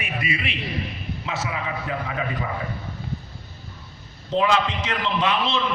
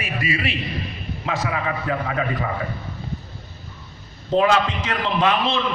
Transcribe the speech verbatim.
diri masyarakat yang ada di Klaten. Pola pikir membangun